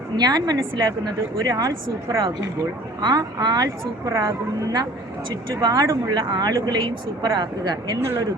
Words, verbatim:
ഞാൻ മനസ്സിലാക്കുന്നത് ഒരാൾ സൂപ്പറാകുമ്പോൾ ആ ആൾ സൂപ്പറാകുന്ന ചുറ്റുപാടുമുള്ള ആളുകളെയും സൂപ്പറാക്കുക എന്നുള്ളൊരു